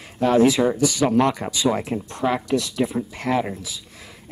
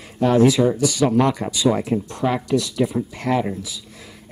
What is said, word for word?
Uh, these are, this is a mock-up, so I can practice different patterns